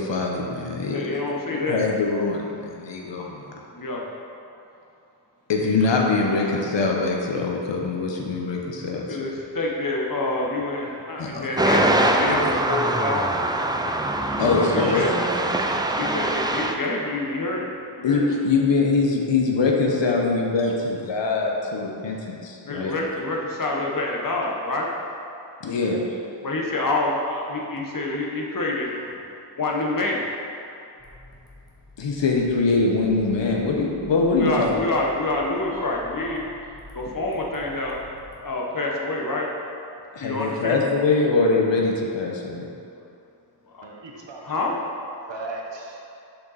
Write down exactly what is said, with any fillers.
Father, man. He, you don't see that. He ruined, man. He gone, man. Yeah. If you're not being reconciled back to the old covenant, what you be reconciled to? The state that uh, you and that oh, you, you mean he's he's reconciling you back to God to repentance? Right? Re- reconciling you back to God, right? Yeah. But he said all. He, he said he, he created one new man. He said he created one new man. What? Do you, what, what are you we talking are, about? We are we are new Christ. We the former thing that uh, passed away, right? You Have know they passed away, or are they ready to pass away? Huh?